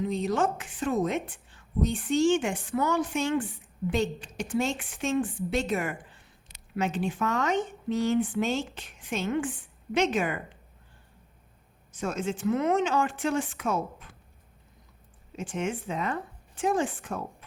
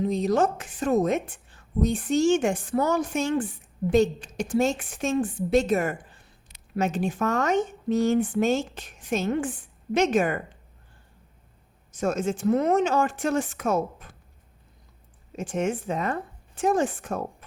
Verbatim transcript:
When we look through it, we see the small things big. It makes things bigger. Magnify means make things bigger. So is it moon or telescope? It is the telescope.